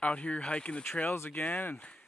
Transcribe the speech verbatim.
out here hiking the trails again, and